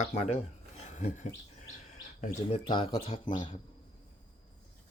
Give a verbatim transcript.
ทักมาเด้ออาจจะเมตตาก็ทักมาครับ